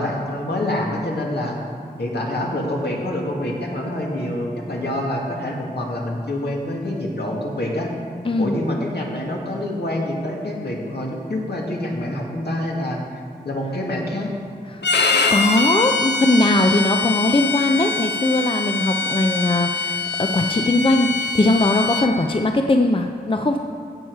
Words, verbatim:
Rồi mới làm á, cho nên là hiện tại thì áp lực công việc, khối lượng công việc chắc là nó hơi nhiều, chắc là do là có thể một phần là mình chưa quen với cái nhịp độ công việc á. Ủa nhưng mà Ừm. cái ngành này nó có liên quan gì tới cái việc hồi lúc trước qua chuyên ngành bạn học không ta, hay là là một cái mảng khác? Có, phần nào thì nó có liên quan đấy. Ngày xưa là mình học ngành, ờ, ờ, quản trị kinh doanh, thì trong đó nó có phần quản trị marketing mà, nó không